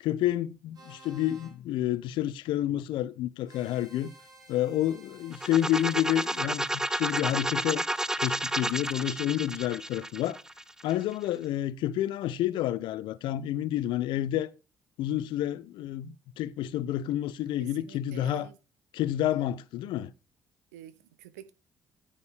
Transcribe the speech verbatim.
Köpeğin işte bir e, dışarı çıkarılması var mutlaka her gün. E, o senin dediğin gibi hem seni bir harekete teşvik ediyor. Dolayısıyla onun da güzel bir tarafı var. Aynı zamanda e, köpeğin ama şeyi de var galiba. Tam emin değilim. Hani evde uzun süre e, tek başına bırakılmasıyla ilgili kedi Kesinlikle yani daha kedi daha mantıklı değil mi? e, köpek